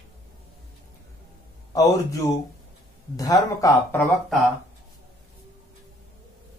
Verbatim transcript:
और जो धर्म का प्रवक्ता